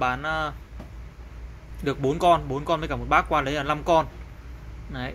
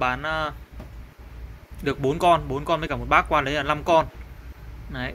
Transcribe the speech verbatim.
bán uh, được bốn con, bốn con với cả một bác qua đấy là năm con. Đấy,